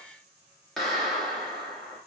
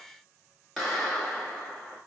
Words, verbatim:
(no speech)